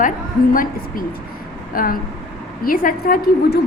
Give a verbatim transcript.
पर human speech. ये सच था कि वो जो